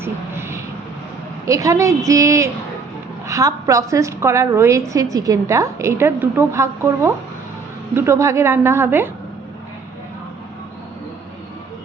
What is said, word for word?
এখানে যে half process করা রয়েছে চিকেনটা, এইটা দুটো ভাগ করব, দুটো ভাগে রান্না হবে।